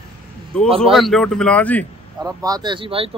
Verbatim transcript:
दो सौ का लोट मिला जी। अरे बात ऐसी भाई।